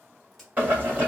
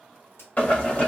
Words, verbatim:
(no speech)